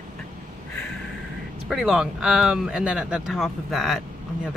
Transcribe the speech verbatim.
It's pretty long. Um, and then at the top of that, on the other